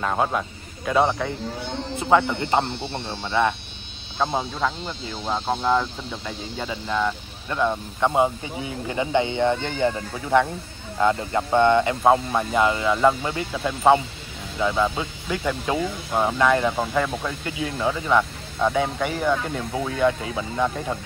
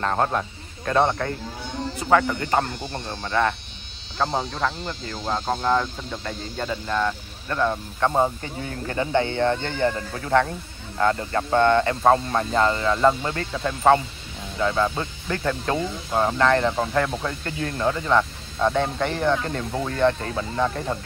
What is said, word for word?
nào hết, là cái đó là cái xuất phát từ cái tâm của con người mà ra. Cảm ơn chú Thắng rất nhiều, và con xin được đại diện gia đình rất là cảm ơn cái duyên khi đến đây với gia đình của chú Thắng, à, được gặp em Phong, mà nhờ Lân mới biết thêm Phong, rồi và biết biết thêm chú. Và hôm nay là còn thêm một cái cái duyên nữa, đó chính là đem cái cái niềm vui trị bệnh cái thần